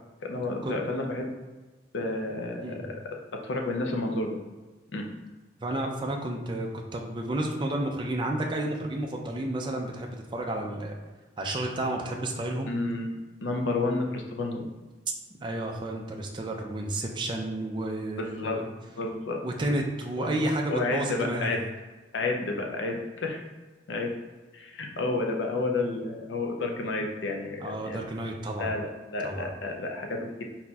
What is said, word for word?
لأن كنت لأن أنا باحب مم. أتفرج من نفس المنظور ده. مم. فانا فانا كنت كنت طب بمناسبه موضوع المخرجين، عندك اي مخرجين مفضلين مثلا بتحب تتفرج على ال- على الشغل بتاعهم وبتحب ستايلهم؟ نمبر واحد كريستوفر نولان. ايوه يا اخويا، انترستيلر وانسبشن و... بالظبط بالظبط. وتنت واي حاجه بتبوظ وعد بقى الدماغ عد، دي. عد بقى عد عد. هو ده بقى، هو ده ال- هو دارك نايت يعني. اه دارك نايت لا طبعا. لا لا لا طبعا. لا, لا حاجات كتير.